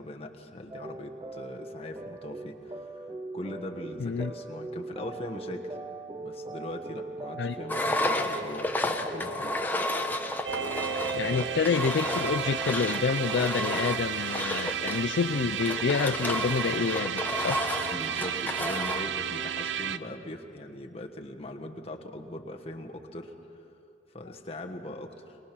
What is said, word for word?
نقل، هل دي عربية إسعاف، مطافي، كل ده بالذكاء مم. الصناعي. كان في الأول فيها مشاكل، بس دلوقتي لأ، ما عادش فيها أيوة مشاكل. يعني ابتدى يديتكت الأوبجكت اللي قدامه ده بني آدم، يعني بيشوف اللي بي- بيعرف اللي قدامه ده إيه يعني. بالظبط، وكمان هو التحسن بقى بيف... يعني بقت المعلومات بتاعته أكبر، بقى فهمه أكتر، فاستيعابه بقى أكتر.